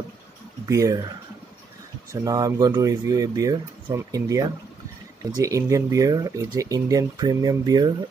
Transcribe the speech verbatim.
beer. So now I'm going to review a beer from India. It's an Indian beer. It's an Indian premium beer.